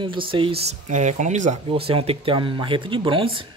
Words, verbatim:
vocês é, economizar. Vocês vão ter que ter uma marreta de bronze